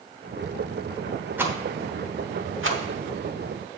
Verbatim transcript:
(no speech)